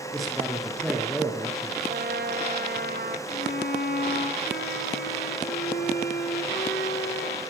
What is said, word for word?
This part of the play a little bit.